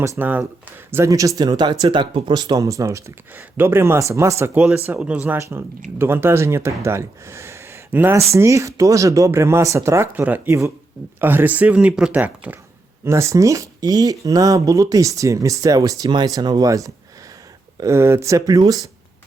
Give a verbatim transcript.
на задню частину. Так, це так по-простому, знову ж таки. Добре, маса. Маса колеса однозначно, довантаження і так далі. На сніг теж добре маса трактора і агресивний протектор. На сніг і на болотисті місцевості мається на увазі. Це плюс.